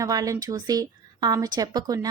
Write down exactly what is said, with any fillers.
వాళ్ళని చూసి ఆమె చెప్పకున్నా